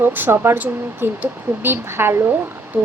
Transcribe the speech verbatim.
হোক সবার জন্য কিন্তু খুবই ভালো। তো